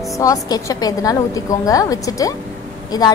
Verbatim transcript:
Sauce ketchup எதுனாலும் ஊற்றிக்கோங்க. வச்சுட்டு இதை